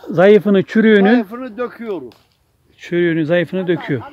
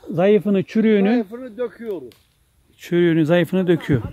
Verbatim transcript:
Zayıfını, çürüğünü. Zayıfını döküyoruz. Çürüğünü, zayıfını döküyor.